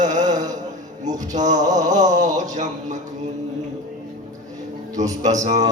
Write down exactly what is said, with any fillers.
محتاجم مکن دوست بزن